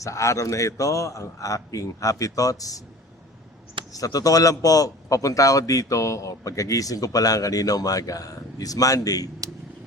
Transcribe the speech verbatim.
Sa araw na ito, ang aking happy thoughts. Sa totoo lang po, papunta ako dito, o pagkagising ko pa lang kanina umaga, is Monday.